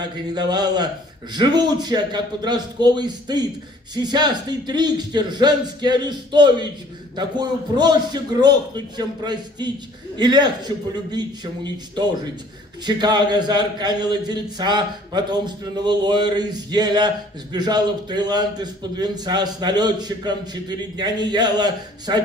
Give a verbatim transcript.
не давала, живучая, как подростковый стыд, сисястый трикстер, женский Арестович, такую проще грохнуть, чем простить, и легче полюбить, чем уничтожить. В Чикаго заарканила дельца потомственного лоера из Еля, сбежала в Таиланд из-под венца с налетчиком, четыре дня не ела,